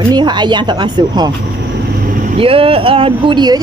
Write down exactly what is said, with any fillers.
Ni hak ayam tak masuk ha. Dia uh, gu dia je.